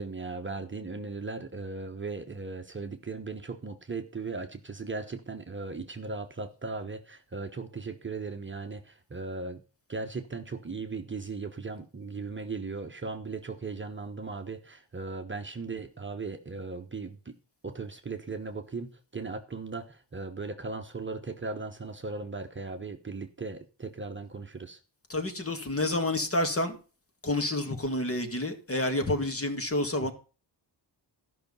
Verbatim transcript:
Ya verdiğin öneriler e, ve e, söylediklerin beni çok mutlu etti ve açıkçası gerçekten e, içimi rahatlattı abi. E, çok teşekkür ederim. Yani e, gerçekten çok iyi bir gezi yapacağım gibime geliyor. Şu an bile çok heyecanlandım abi. E, ben şimdi abi e, bir, bir otobüs biletlerine bakayım. Gene aklımda e, böyle kalan soruları tekrardan sana soralım Berkay abi. Birlikte tekrardan konuşuruz. Tabii ki dostum, ne zaman istersen konuşuruz bu konuyla ilgili. Eğer yapabileceğim bir şey olsa bana